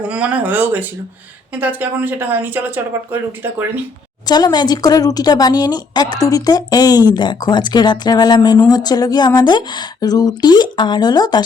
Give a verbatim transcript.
ঘুম মনে হয়েও গেছিলো, কিন্তু আজকে এখনো সেটা হয়নি। চলো চটপট করে রুটিটা করে নিই। চলো ম্যাজিক করে রুটিটা বানিয়ে নিই এক তুড়িতে। এই দেখো আজকে রাত্রেবেলা মেনু হচ্ছিল কি আমাদের রুটি আর হলো তার